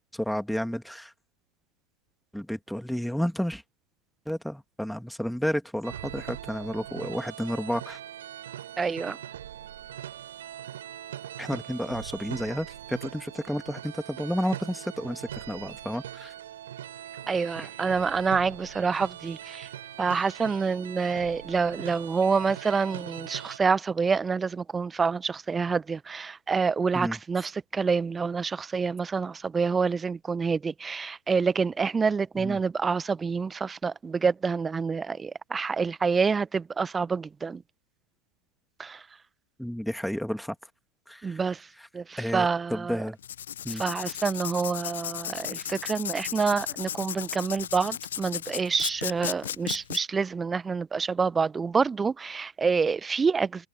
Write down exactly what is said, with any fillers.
بسرعة بيعمل في البيت، تقول لي هو انت مش ثلاثة، فانا مثلا بارد، فاقول لها حاضر يا حبيبتي هنعمله واحد اتنين اربعة. ايوه. احنا الاثنين بقى عصبيين زيها، فهي بتقول لي مش قلت لك عملت واحد اتنين تلاتة، بقول لها ما انا عملت خمسة ستة، ونمسك نخنق بعض، فاهمة؟ ايوه، انا انا معاك بصراحة في دي. فحاسة ان إن لو لو هو مثلا شخصية عصبية، انا لازم اكون فعلا شخصية هادية. آه امم. والعكس نفس الكلام، لو انا شخصية مثلا عصبية هو لازم يكون هادي. آه لكن احنا الاتنين امم. هنبقى عصبيين، ففي بجد هن هن ح- الحياة هتبقى صعبة جدا. دي حقيقة بالفعل. بس ف آه طب. مم. فحاسة ان هو الفكرة ان احنا نكون بنكمل بعض، ما نبقاش مش مش لازم ان احنا نبقى شبه بعض. وبرضو آه، في أجزاء